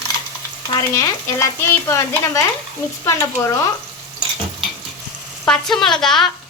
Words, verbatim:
பாருங்கள், எல்லாத்தையும் இப்போ வந்து நம்ம மிக்ஸ் பண்ண போகிறோம். பச்சை மிளகா,